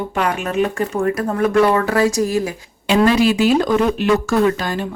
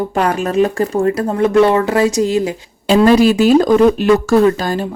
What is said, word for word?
പാർലറിലൊക്കെ പോയിട്ട് നമ്മൾ blow dry ചെയ്യില്ലേ എന്ന രീതിയിൽ ഒരു ലുക്ക് കിട്ടാനും